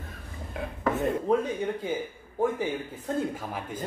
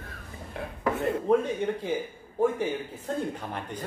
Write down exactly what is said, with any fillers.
원래 이렇게 올 때 이렇게 스님이 다 만드셔요.